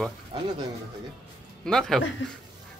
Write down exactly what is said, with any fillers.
Anlat anlat hadi. Nak hep.